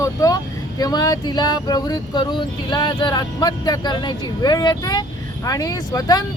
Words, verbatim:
होतो तेव्हा तिला प्रवृत्त करून तिला जर आत्महत्या करण्याची वेळ येते आणि स्वतंत्र